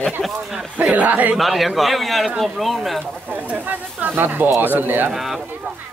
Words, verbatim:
ไม่ไรน็อตยังก่อนน็อตบ่อจนแล้ว